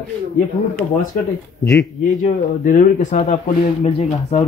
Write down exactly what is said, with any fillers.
ये फ्रूट का बास्केट है जी, ये जो डिलीवरी के साथ आपको मिल जाएगा हजार